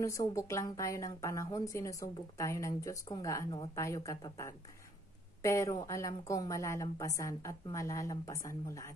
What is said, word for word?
Sinusubok lang tayo ng panahon, sinusubok tayo ng Diyos kung gaano tayo katatag. Pero alam kong malalampasan at malalampasan mo lahat.